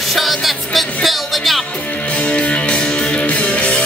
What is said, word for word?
that's been building up.